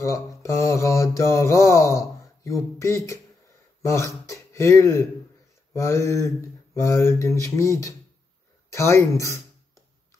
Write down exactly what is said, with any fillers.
Paradara, Jupik, Machtel, Wald, Waldenschmied, Keins.